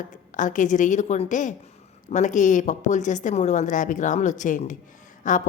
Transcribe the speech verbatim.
అర కేజీ రొయ్యలు కొంటే మనకి పప్పులు చేస్తే మూడు వందల యాభై గ్రాములు వచ్చేయండి. ఆ